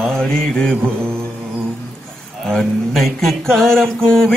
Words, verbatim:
ஆடிடுவோம் அன்னைக்கு கரம் கூவி